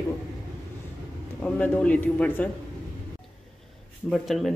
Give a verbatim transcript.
तो अब मैं धो लेती हूँ बर्तन बर्तन में